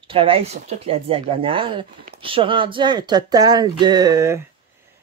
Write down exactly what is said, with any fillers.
Je travaille sur toute la diagonale. Je suis rendue à un total de